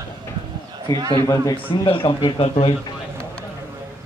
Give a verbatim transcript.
फिर करीबन एक सिंगल कंप्लीट करतोय